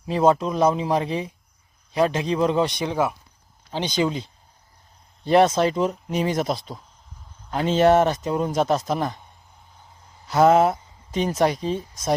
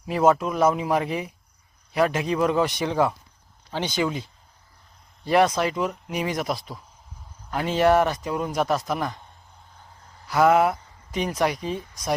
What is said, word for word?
मी वाटूर लावणी मार्गे ह्या ढगी बोरगाव शेलगाव आणि शेवली या साईटवर नेहमी जात असतो आणि या रस्त्यावरून जात असताना हा तीन चाकी साई